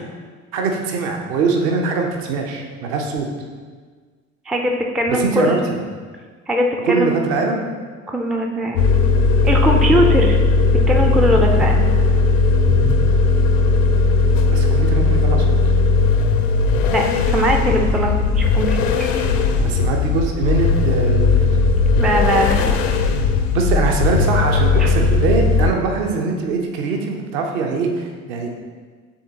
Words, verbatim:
حاجه تتسمع، هو يقصد هنا ان حاجه ما بتتسمعش ملهاش صوت. حاجة بس بتتكلم انت كل قربتي. حاجة كل لغات بتتكلم العالم. كل لغات العالم. الكمبيوتر بيتكلم كل لغات العالم. بس الكمبيوتر ممكن يطلع صوت. لا، السماعات اللي بتطلع صوت، مش الكمبيوتر. بس السماعات دي جزء من ال لا لا لا. بص انا هحسبها لك صح عشان نحسب البدايه. انا بلاحظ ان انت بقيتي كرييتيف، بتعرفي يعني ايه يعني